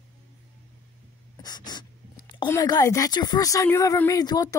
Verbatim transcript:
Oh my god, that's your first sound you've ever made. What the